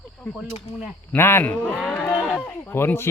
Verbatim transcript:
คนลุกมึงเนี่ยนั่นผล